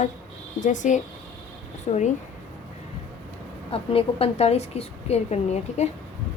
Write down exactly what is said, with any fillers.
जैसे सॉरी अपने को पैंतालीस की स्क्वायर करनी है, ठीक है।